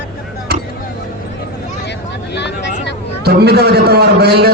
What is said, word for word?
తొమ్మిదవ జత వారు బయలుదేరి